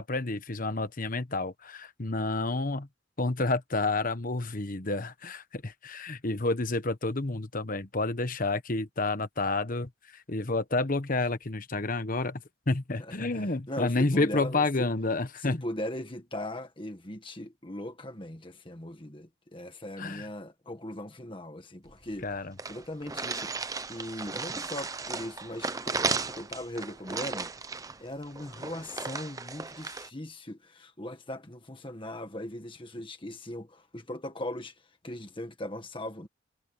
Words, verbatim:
aprendi, fiz uma notinha mental. Não contratar a Movida. E vou dizer para todo mundo também. Pode deixar que tá anotado. E vou até bloquear ela aqui no Instagram agora, Não, para se nem ver puder, se, propaganda. se puder evitar, evite loucamente, assim, a Movida. Essa é a minha conclusão final, assim, porque Cara, exatamente isso. E não só por isso, mas porque eu estava resolvendo o problema, era uma enrolação muito difícil. O WhatsApp não funcionava, às vezes as pessoas esqueciam os protocolos que eles diziam que estavam salvos,